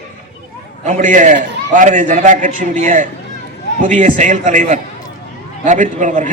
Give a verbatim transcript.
நம்முடைய பாரதிய ஜனதா கட்சியினுடைய புதிய செயல் தலைவர் நபீத் அவர்கள்